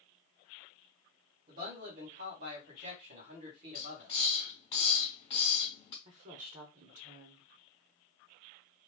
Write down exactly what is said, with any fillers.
The bundle had been caught by a projection a hundred feet above us. I flushed up and turned.